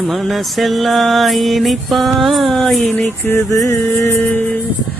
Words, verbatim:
மனசெல்லாம் இனிப்பா இனிக்குது.